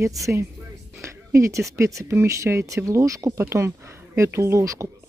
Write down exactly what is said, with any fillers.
специи. Видите, специи помещаете в ложку, потом эту ложку